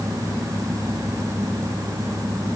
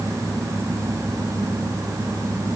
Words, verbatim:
(no speech)